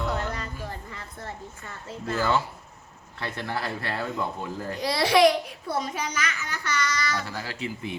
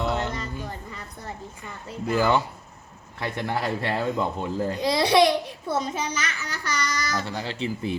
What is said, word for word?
ขอลาก่อนครับสวัสดีครับเดี๋ยวใครชนะใครแพ้ไม่บอกผลเลยเอ้ยผมชนะนะครับชนะก็กินปี